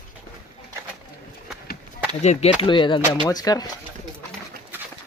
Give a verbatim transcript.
હજી કેટલું એ ધંધા મોજ કર.